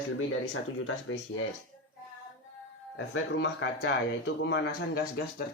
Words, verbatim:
lebih dari satu juta spesies. Efek rumah kaca yaitu pemanasan gas-gas ter